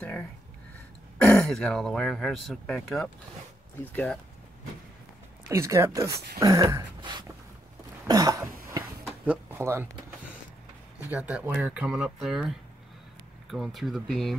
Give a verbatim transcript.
there. He's got all the wiring harness hooked back up. He's got he's got this oh, hold on. He's got that wire coming up there, going through the beam.